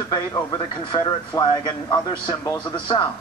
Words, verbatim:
debate over the Confederate flag and other symbols of the South.